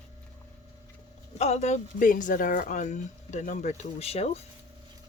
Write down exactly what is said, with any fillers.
all the bins that are on the number two shelf